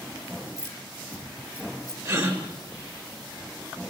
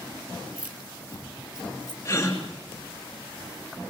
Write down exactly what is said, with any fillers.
(no speech)